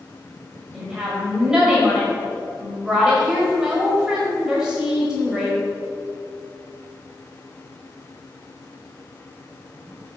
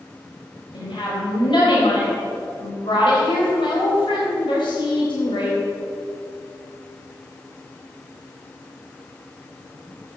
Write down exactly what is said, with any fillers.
and have no name on it, and brought it here for my old friend Darcy to engrave.